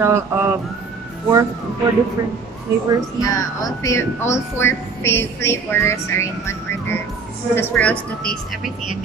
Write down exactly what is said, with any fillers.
Um, four, four different flavors. Yeah, all fa all four fa flavors are in one order, just for us to taste everything.